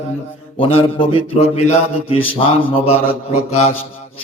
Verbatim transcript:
ওনার পবিত্র মিলাদুতি শান মোবারক প্রকাশ